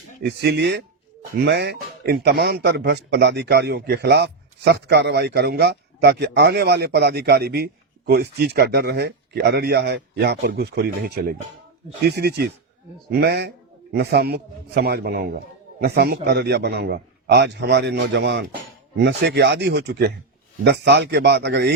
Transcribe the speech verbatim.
इसीलिए मैं इन तमाम तर भ्रष्ट पदाधिकारियों के खिलाफ सख्त कार्रवाई करूंगा, ताकि आने वाले पदाधिकारी भी को इस चीज का डर रहे कि अररिया है, यहाँ पर घुसखोरी नहीं चलेगी। तीसरी चीज, मैं नशा मुक्त समाज बनाऊंगा, नशा मुक्त अररिया बनाऊंगा। आज हमारे नौजवान नशे के आदी हो चुके हैं। दस साल के बाद अगर